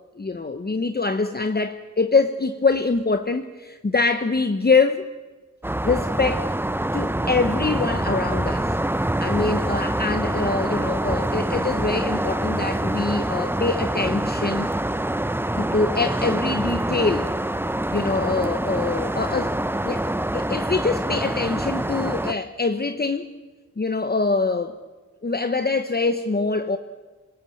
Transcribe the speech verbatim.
you know, we need to understand that it is equally important that we give respect to everyone around us. I mean, uh, and uh, you know, uh, it, it is very important that we uh, pay attention to e- every detail. You know, uh, uh, uh, uh, yeah, if we just pay attention to uh, everything, you know, uh, wh- whether it's very small or